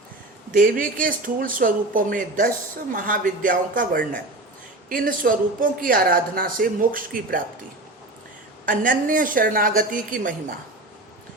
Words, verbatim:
देवी के स्थूल स्वरूपों में दस महाविद्याओं का वर्णन। इन स्वरूपों की आराधना से मोक्ष की प्राप्ति। अनन्य शरणागति की महिमा।